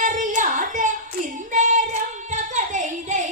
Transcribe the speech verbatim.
അറിയാതെ ഇന്നേരം തകതൈ